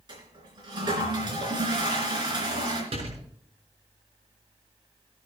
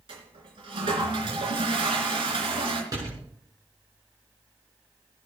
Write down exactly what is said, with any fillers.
(no speech)